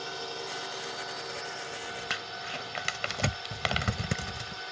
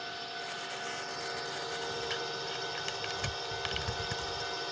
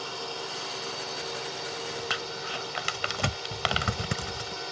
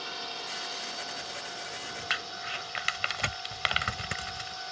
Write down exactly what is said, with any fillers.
(no speech)